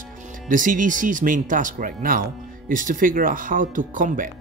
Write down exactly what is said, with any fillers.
The C D C's main task right now is to figure out how to combat